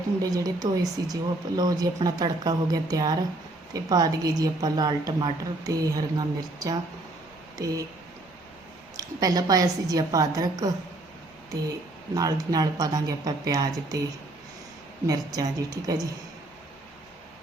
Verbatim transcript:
ਟਿੰਡੇ ਜਿਹੜੇ ਧੋਏ ਸੀ ਜੀ ਉਹ ਲਓ ਜੀ ਆਪਣਾ ਤੜਕਾ ਹੋ ਗਿਆ ਤਿਆਰ। ਤੇ ਪਾ ਦਈਏ ਜੀ ਆਪਾਂ ਲਾਲ ਟਮਾਟਰ ਤੇ ਹਰੀਆਂ ਮਿਰਚਾਂ। ਤੇ ਪਹਿਲਾਂ ਪਾਇਆ ਸੀ ਜੀ ਆਪਾਂ ਅਦਰਕ ਤੇ ਨਾਲ ਦੀ ਨਾਲ ਪਾ ਦਾਂਗੇ ਆਪਾਂ ਪਿਆਜ਼ ਤੇ ਮਿਰਚਾਂ ਜੀ। ਠੀਕ ਹੈ ਜੀ।